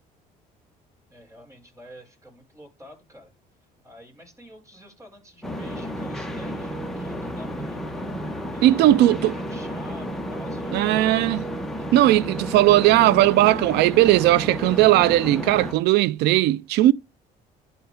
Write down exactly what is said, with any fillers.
É, realmente, lá é, fica muito lotado, cara. Aí, mas tem outros restaurantes de peixe também, né? Então, tu, tu, é... Não, e, e tu falou ali, ah, vai no barracão. Aí beleza, eu acho que é Candelária ali. Cara, quando eu entrei, tinha um